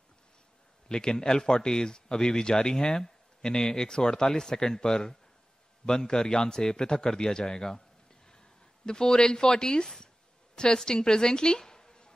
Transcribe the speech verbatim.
लेकिन L forties अभी भी जारी हैं। इन्हें एक सौ अड़तालीस सेकंड पर बंद कर यान से पृथक कर दिया जाएगा। The four L forties thrusting presently.